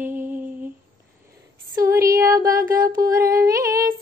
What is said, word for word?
सूर्य बघ पुरवे